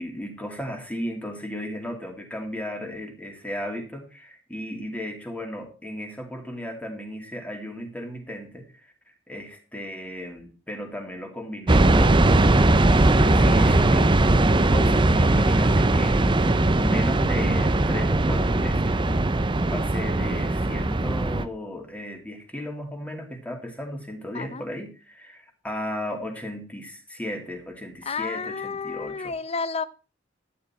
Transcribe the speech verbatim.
y, y cosas así. Entonces yo dije, no, tengo que cambiar el- ese hábito. Y, y de hecho, bueno, en esa oportunidad también hice ayuno intermitente, este, pero también lo combiné con ejercicio y con cosas. Y fíjate que en menos de tres o cuatro meses pasé de ciento diez kilos más o menos que estaba pesando, ciento diez Ajá. por ahí, a ochenta ochenta y siete ochenta y siete ochenta y ocho. Ay, Lalo.